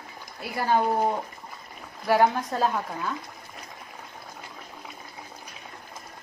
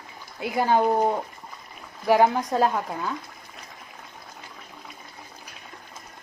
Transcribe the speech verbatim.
ಈಗ ನಾವು ಗರಂ ಮಸಾಲ ಹಾಕೋಣ.